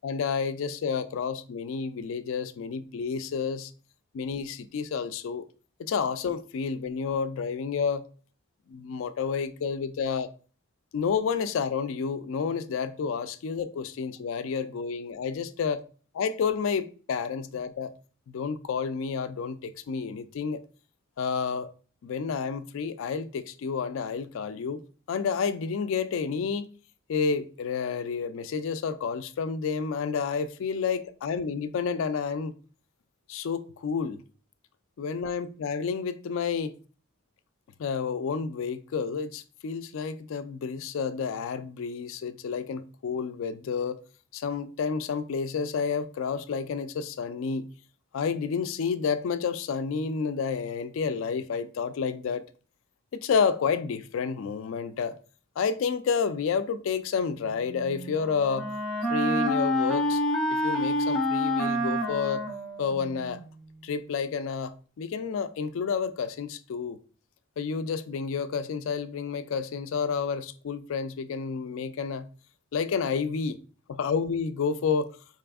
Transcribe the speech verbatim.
and I just uh, crossed many villages, many places, many cities also. It's an awesome feel when you're driving a motor vehicle with a no one is around you, no one is there to ask you the questions where you're going. I just uh, I told my parents that uh, don't call me or don't text me anything. Uh, when I'm free, I'll text you and I'll call you. And I didn't get any uh, re- re- messages or calls from them, and I feel like I'm independent and I'm so cool when I'm traveling with my uh, own vehicle. It feels like the breeze, uh, the air breeze. It's like in cold weather. Sometimes some places I have crossed like and it's a sunny. I didn't see that much of sunny in the entire life. I thought like that. It's a quite different moment. Uh, I think uh, we have to take some ride. Uh, if you're uh, free in your works, if you make some free, we'll go for uh, one uh, trip like an. Uh, we can uh, include our cousins too. Uh, You just bring your cousins, I'll bring my cousins or our school friends. We can make an uh, like an I V. How we go for